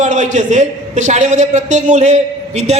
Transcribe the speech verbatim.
वाढवायची असेल तर शाळेमध्ये प्रत्येक मूल हे विद्यार्थी